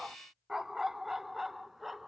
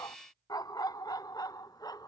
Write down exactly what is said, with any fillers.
(no speech)